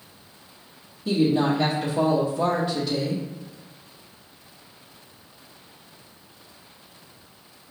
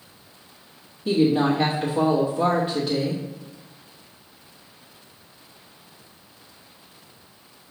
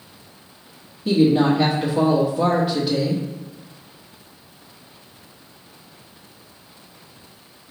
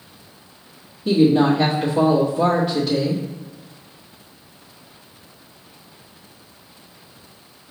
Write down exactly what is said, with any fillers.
He did not have to follow far today.